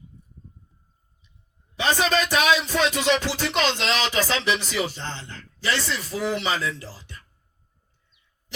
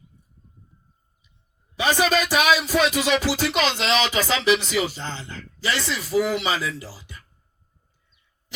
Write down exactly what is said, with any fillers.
Base bethi hayi mfowethu uzophutha inkonzo yodwa sambeni siyodlala. Yayisivuma le ndoda.